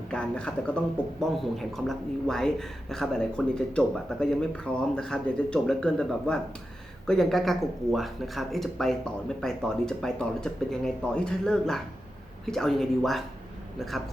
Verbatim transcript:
กันนะครับแต่ก็ต้องปกป้องห่วงแหนความรักนี้ไว้นะครับหลายๆคนอยากจะจบอะแต่ก็ยังไม่พร้อมนะครับอยากจะจบแล้วเกินแต่แบบว่าก็ยังกล้ากลัวๆนะครับเอ๊ะจะไปต่อไม่ไปต่อดีจะไปต่อแล้วจะเป็นยังไงต่อที่ถ้าเลิกล่ะพี่จะเอายังไงดีวะนะครับ